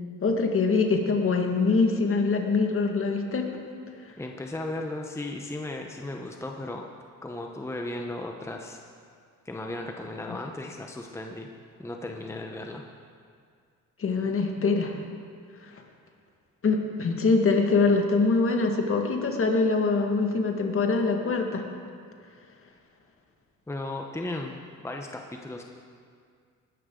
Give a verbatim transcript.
Otra que vi que está buenísima es Black Mirror, ¿la viste? Empecé a verlo, sí, sí me, sí me gustó, pero como estuve viendo otras que me habían recomendado antes, la suspendí, no terminé de verla. Quedó en espera. Sí, tenés que verla, está muy buena. Hace poquito salió la última temporada, la cuarta. Pero tienen varios capítulos.